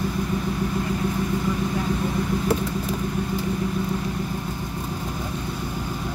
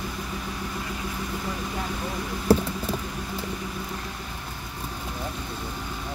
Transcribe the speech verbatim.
(no speech)